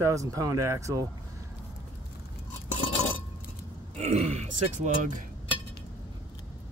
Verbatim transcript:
thousand pound axle, six lug.